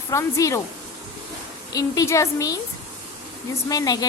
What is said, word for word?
from zero. Integers means जिसमें negative